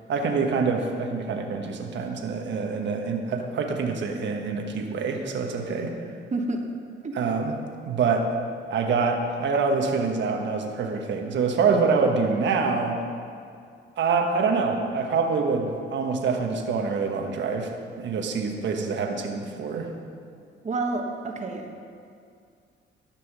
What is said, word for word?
That can be kind of that can be kind of cringy sometimes. In a, in a, in a, in, I like to think it's a, in, in a cute way, so it's okay. um, but I got I got all those feelings out, and that was the perfect thing. So as far as what I would do now, uh, I don't know. I probably would almost definitely just go on a really long drive and go see places I haven't seen before. Well, okay.